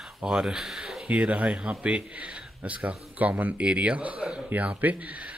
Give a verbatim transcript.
और ये रहा यहाँ पे इसका कॉमन एरिया। यहाँ पे